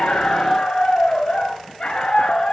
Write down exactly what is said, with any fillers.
(no speech)